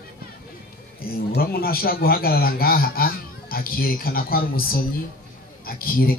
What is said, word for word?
Eh uramuntu ashaka guhagarara ngaha a akierekana ko ari umusomyi akire